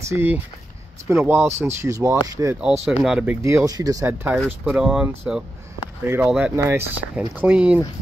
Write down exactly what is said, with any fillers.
See, it's been a while since she's washed it. Also not a big deal. She just had tires put on, so made all that nice and clean.